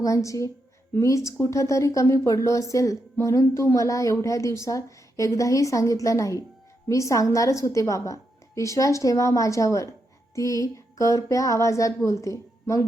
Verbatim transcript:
दोघांची. मीच कुठंतरी कमी पडलो असेल म्हणून तू मला एवढ्या दिवसात एकदाही सांगितलं नाही. मी सांगणारच होते बाबा. विश्वास ठेवा माझ्यावर, ती करप्या आवाजात बोलते. मग